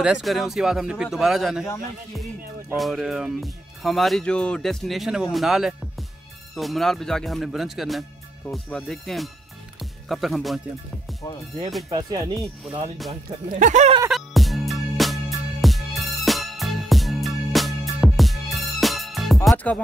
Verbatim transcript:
Rest करें, उसके बाद हमने फिर दोबारा जाना है और हमारी जो डेस्टिनेशन है वो मुनाल है, तो मुनाल पे जाके हमने ब्रंच करना है। तो उसके बाद देखते हैं कब तक हम पहुँचते हैं। जेब में पैसे है नहीं मुनाल ब्रंच करने। आज का